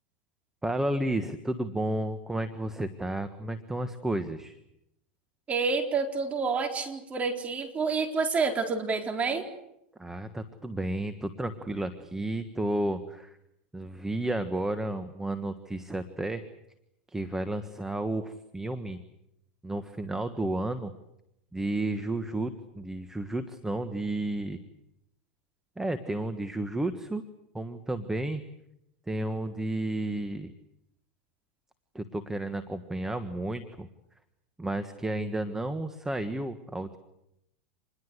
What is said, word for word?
Fala Alice, tudo bom? Como é que você tá? Como é que estão as coisas? Eita, tudo ótimo por aqui. Por- E com você, tá tudo bem também? Ah, tá tudo bem, tô tranquilo aqui, tô vi agora uma notícia até que vai lançar o filme no final do ano de Jujutsu, de Jujutsu não, de é, tem um de Jujutsu, como também tem um de que eu tô querendo acompanhar muito, mas que ainda não saiu.